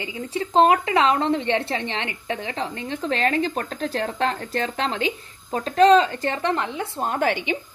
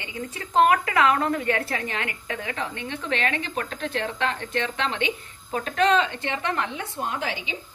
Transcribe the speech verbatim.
ഇച്ചിരി കോട്ടഡ് ആവണമെന്ന് വിചാരിച്ചാണ് ഞാൻ ഇട്ടത് കേട്ടോ. നിങ്ങൾക്ക് വേണമെങ്കിൽ പൊട്ടറ്റോ ചേർത്താ ചേർത്താൽ മതി. പൊട്ടറ്റോ ചേർത്താൽ നല്ല സ്വാദായിരിക്കും.